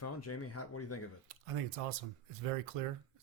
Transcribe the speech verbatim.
phone. Jamie, how, what do you think of it? I think it's awesome. It's very clear.